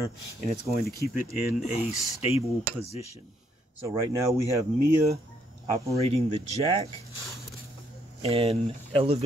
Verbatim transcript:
and it's going to keep it in a stable position. So right now we have Mia operating the jack and elevating